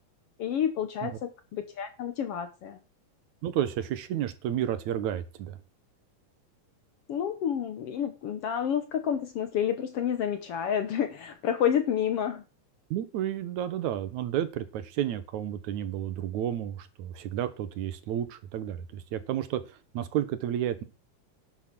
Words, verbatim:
И получается, как бы теряется мотивация. Ну, то есть ощущение, что мир отвергает тебя. Ну, м, или да, ну, в каком-то смысле, или просто не замечает, проходит мимо. Ну и да-да-да, он отдает предпочтение кому бы то ни было другому, что всегда кто-то есть лучше и так далее. То есть я к тому, что насколько это влияет